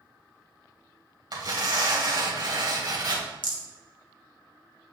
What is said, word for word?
(no speech)